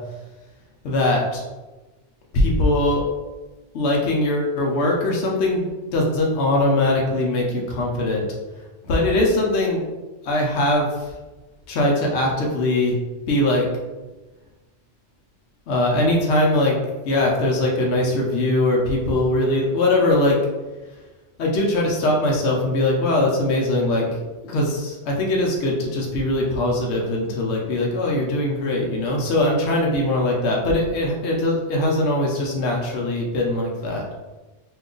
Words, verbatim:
that people liking your, your work or something doesn't automatically make you confident. But it is something I have tried to actively be like, uh, anytime like, yeah, if there's like a nice review or people really, whatever, like, I do try to stop myself and be like, wow, that's amazing, like, because I think it is good to just be really positive and to like be like, oh, you're doing great, you know? So I'm trying to be more like that, but it, it, it, it hasn't always just naturally been like that.